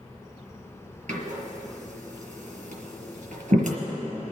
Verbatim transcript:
(no speech)